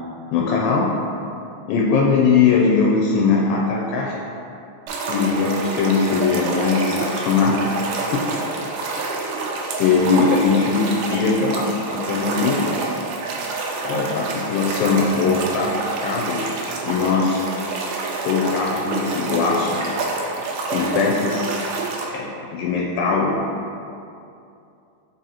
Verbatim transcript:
no canal. Enquanto ele ia, digamos assim, né, atacar, e eu acredito que ele ia estacionar, e muita gente queria tomar atendimento, a população voltar para casa, e nós colocávamos esse laço em peças de metal